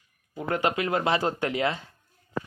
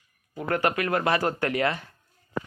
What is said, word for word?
पूर्ण तपीलभर भात वत्तली हा.